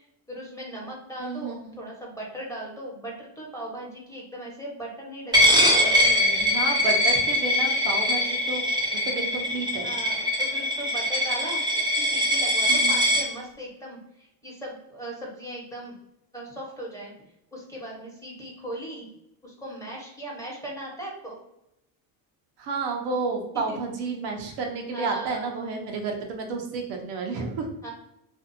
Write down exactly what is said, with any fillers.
फिर उसमें नमक डाल हुँ, दो, हुँ, हुँ। थोड़ा-सा बटर डाल दो, बटर तो पाव भाजी की एकदम ऐसे बटर नहीं डलेगा तो बटर नहीं बनेगी। हाँ, बटर के बिना पाव भाजी तो मतलब इनकम्प्लीट है। हाँ, तो फिर उसमें बटर डाला, उसकी सीटी लगवा हुँ, दो हुँ। पाँच छह मस्त एकदम, ये सब अ, सब्जियां एकदम सॉफ्ट हो जाएं। उसके बाद में सीटी खोली, उसको मैश किया। मैश करना आता है आपको? हाँ, वो पाव भाजी मैश करने के लिए आता है ना, हाँ वो है मेरे घर पे तो मैं तो उससे ही करने वाली हूँ। हाँ